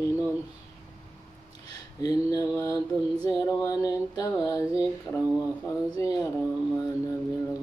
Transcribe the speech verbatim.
إنما تنذر من اتبع ذكر وخشي الرحمن بالغيب